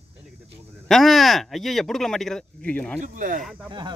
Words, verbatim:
ஆ ஐயோ பிடுக்கல மாட்டேங்கிறது ஐயோ நான்